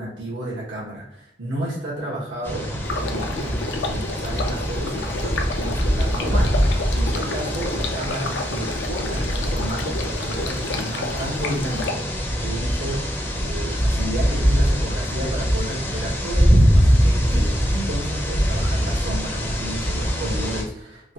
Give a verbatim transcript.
nativo de la cámara. No está trabajado como saben hacer los celular normal. En este caso, la cámara exporta el formato tratando de una facilidad de una fotografía para poder recuperar toda la información que tiene. Entonces, trabajar las sombras, los colores,